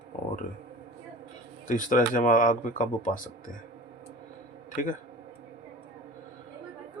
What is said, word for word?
और तो इस तरह से हम आग पे काबू पा सकते हैं। ठीक है।